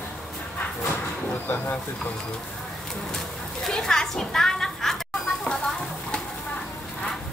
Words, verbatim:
จะห้าสิบสองชุดพี่คะชิมได้นะคะ